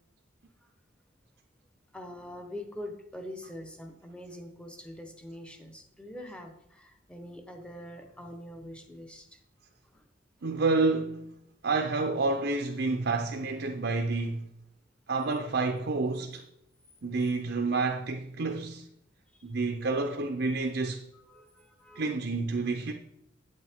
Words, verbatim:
Uh, we could research some amazing coastal destinations. Do you have any other on your wish list? Well, I have always been fascinated by the Amalfi Coast, the dramatic cliffs, the colorful villages clinging to the hill.